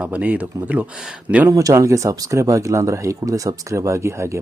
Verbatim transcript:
ಬನ್ನಿ ಇದಕ್ಕೂ ಮೊದಲು ನೀವು ನಮ್ಮ ಚಾನಲ್ಗೆ ಸಬ್ಸ್ಕ್ರೈಬ್ ಆಗಿಲ್ಲ ಅಂದ್ರೆ ಹೈ ಕೂಡದೆ ಸಬ್ಸ್ಕ್ರೈಬ್ ಆಗಿ ಹಾಗೆ